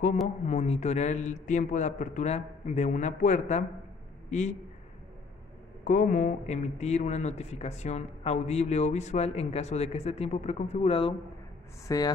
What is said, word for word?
como monitorear el tiempo de apertura de una puerta y cómo emitir una notificación audible o visual en caso de que este tiempo preconfigurado sea